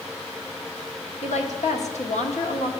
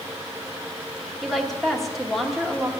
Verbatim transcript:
He liked best to wander along